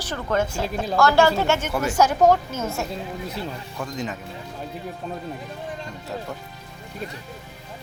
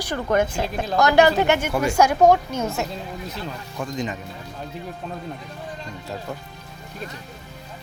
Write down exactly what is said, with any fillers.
শুরু করেছে অন্ডাল থেকে জিতু স্যার রিপোর্ট নিউজে। কতদিন আগে? আজ থেকে পনেরো দিন আগে। তারপর ঠিক আছে।